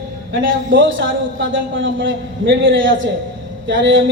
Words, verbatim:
અને બહુ સારું ઉત્પાદન પણ અમે મેળવી રહ્યા છે. ત્યારે અમે